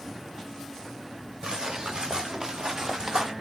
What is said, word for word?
(no speech)